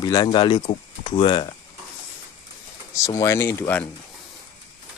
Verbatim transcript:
sembilan kali dua. Semua ini indukan.